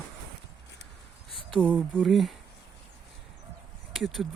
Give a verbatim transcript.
стовбури, які тут